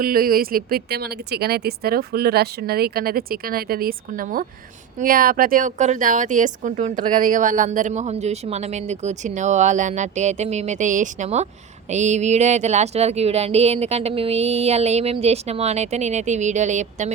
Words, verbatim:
Full ఈ slip ఇస్తే మనకి చికెన్ అయితే ఇస్తారు. ఫుల్ రష్ ఉన్నది. ఇక్కడైతే చికెన్ అయితే తీసుకున్నాము. ఇక ప్రతి ఒక్కరు దావత్ చేసుకుంటూ ఉంటారు కదా, ఇక వాళ్ళందరి మొహం చూసి మనం ఎందుకు చిన్న పోవాలి అన్నట్టు అయితే మేమైతే చేసినాము. ఈ వీడియో అయితే లాస్ట్ వరకు చూడండి, ఎందుకంటే మేము ఇవాళ ఏమేమి చేసినామో అని అయితే నేనైతే ఈ వీడియోలో చెప్తాను.